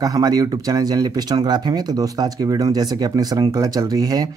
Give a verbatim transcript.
का हमारे YouTube channel generally पिस्टोनोग्राफी में। तो दोस्तों आज की वीडियो में जैसे कि अपनी श्रृंखला चल रही है